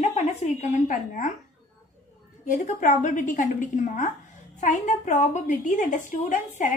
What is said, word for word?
என்ன பண்ண சொல்லிருக்காங்கன்னு பாருங்க. எதுக்கு probability கண்டுபிடிக்கணுமா? find the probability that the student select